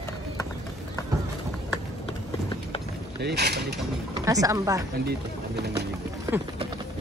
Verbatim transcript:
Dali, papalitan mo. Nasaan ba? Nandito, sabi lang nandito.